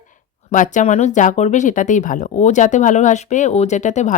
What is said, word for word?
বাচ্চা মানুষ যা করবে সেটাতেই ভালো, ও যাতে ভালোবাসবে, ও যেটাতে